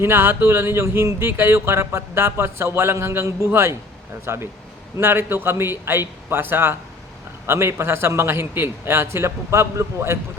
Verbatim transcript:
hinahatulan ninyong hindi kayo karapat-dapat sa walang hanggang buhay. Ano sabi? Narito kami ay pasa, kami pasa sa mga hintil. Ayan, sila po, Pablo po ay